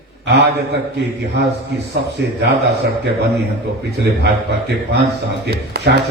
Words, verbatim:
आज तक के इतिहास की सबसे ज्यादा सड़कें बनी हैं तो पिछले भाजपा के पांच साल के शासन